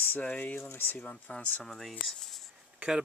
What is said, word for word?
see, let me see if I can find some of these. Cut